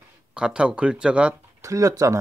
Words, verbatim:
갓하고 글자가 틀렸잖아요.